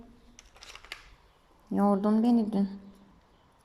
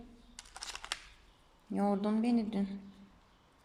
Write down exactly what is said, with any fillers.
Yordun beni dün.